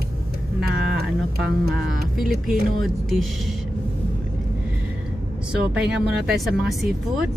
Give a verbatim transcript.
na ano pang uh, Filipino dish. So pahinga muna tayo sa mga seafood.